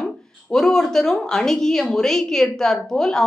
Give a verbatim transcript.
ஒரு ஒருத்தரும் அணுகிய முறைக்கு ஏற்றாற்போல்